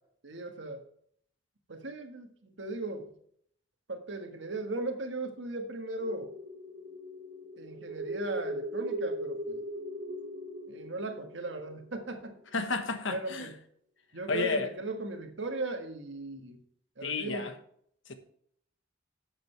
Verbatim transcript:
Sí, o sea, pues sí, te digo, parte de la ingeniería. Realmente yo estudié primero ingeniería electrónica, pero pues, y no la cualquiera, la verdad. Pero pues, yo creo que me Oye, quedo con mi victoria y ahora sí, sí, ya. Se